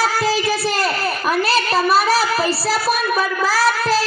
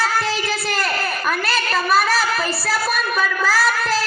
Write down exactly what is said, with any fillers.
થઈ જશે અને તમારા પૈસા પણ બરબાદ થઈ